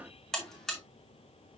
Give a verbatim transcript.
(no speech)